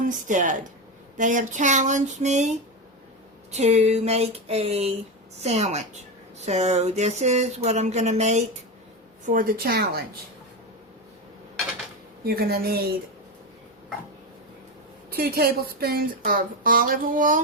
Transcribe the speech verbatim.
Homestead. They have challenged me to make a sandwich. So this is what I'm going to make for the challenge. You're going to need two tablespoons of olive oil,